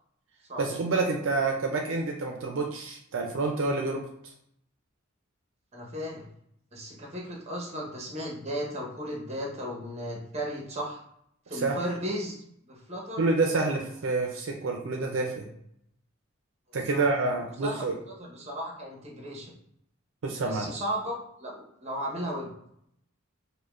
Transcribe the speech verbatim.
بس خد صح. بالك انت كباك اند انت ما بتربطش، بتاع الفرونت هو اللي بيربط. انا فاهم، بس كفكرة اصلا تسميع الداتا وكل الداتا وان تكريت صح في الفاير سهل. بيز بفلاتر. كل ده سهل في في سيكوال، كل ده تافه. انت كده. بالظبط، بص. وسهلة في فلاتر بصراحة كانتجريشن. بص يا بس معلم. صعبة لو لو هعملها ويب.